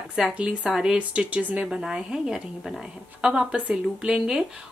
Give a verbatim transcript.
Exactly सारे stitches में बनाए हैं या नहीं बनाए हैं। अब वापस से लूप लेंगे